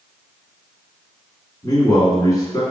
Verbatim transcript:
Meanwhile, the respectable